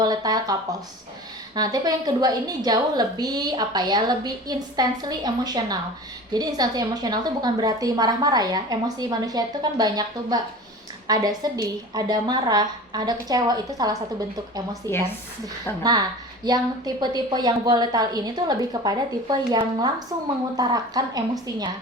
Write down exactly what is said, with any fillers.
volatile couples. Nah, tipe yang kedua ini jauh lebih apa ya, lebih intensely emosional. Jadi intensely emosional itu bukan berarti marah-marah ya. Emosi manusia itu kan banyak tuh, Mbak. Ada sedih, ada marah, ada kecewa, itu salah satu bentuk emosi yes, kan. Nah, yang tipe-tipe yang volatile ini tuh lebih kepada tipe yang langsung mengutarakan emosinya.